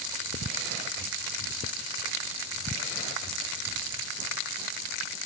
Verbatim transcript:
(no speech)